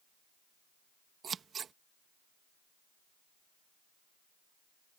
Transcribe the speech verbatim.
(no speech)